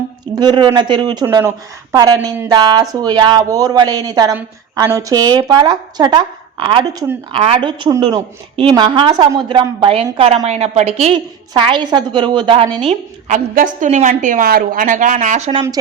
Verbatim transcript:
గిర్రున తిరుగుచుండను. పరనింద అసూయ ఓర్వలేనితనం అను చేపల చట ఆడుచు ఆడుచుండును. ఈ మహాసముద్రం భయంకరమైనప్పటికీ సాయి సద్గురువు దానిని అగస్త్యుని వంటి వారు అనగా నాశనం